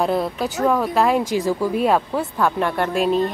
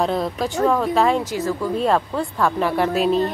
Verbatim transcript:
और कछुआ होता है, इन चीज़ों को भी आपको स्थापना कर देनी है।